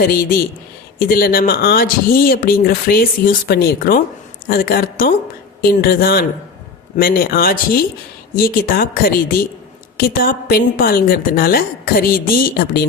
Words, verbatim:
खरीदी இதில் நம்ம आज ही அப்படிங்கிற ஃப்ரேஸ் யூஸ் பண்ணியிருக்கிறோம். அதுக்கு அர்த்தம் இன்றுதான். मैंने आज ही ये किताब खरीदी. किताब पेन पालங்கிறதுனால खरीदी அப்படின்னு